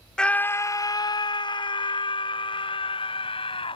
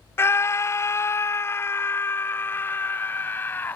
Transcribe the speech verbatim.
(no speech)